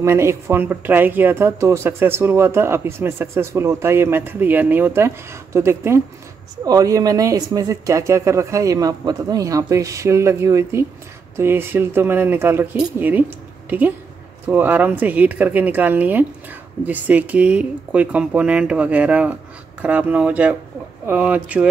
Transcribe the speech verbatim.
मैंने एक फ़ोन पर ट्राई किया था तो सक्सेसफुल हुआ था। अब इसमें सक्सेसफुल होता है ये मेथड या नहीं होता है तो देखते हैं। और ये मैंने इसमें से क्या क्या कर रखा है ये मैं आपको बताता हूँ। यहाँ पे शील्ड लगी हुई थी तो ये शील्ड तो मैंने निकाल रखी है, ये रही, ठीक है। तो आराम से हीट करके निकालनी है जिससे कि कोई कंपोनेंट वगैरह ख़राब ना हो जाए। जो